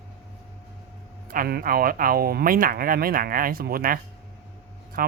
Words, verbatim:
อันเอาเอาไม่หนังแล้วกันไม่หนังนะอันนี้สมมุตินะเข้า